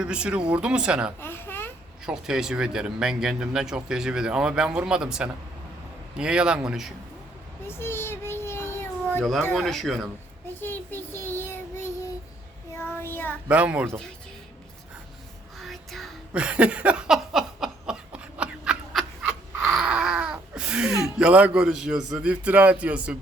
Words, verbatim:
Bir sürü vurdu mu sana? Hı hı. Çok teessüf ederim. Ben kendimden çok teessüf ederim. Ama ben vurmadım sana. Niye yalan konuşuyorsun? Bir şey, bir şey vurdu. Yalan konuşuyorsun ama. Bir şey, bir şey, bir şey. Ya, ya. Ben vurdum. Yalan konuşuyorsun, iftira atıyorsun.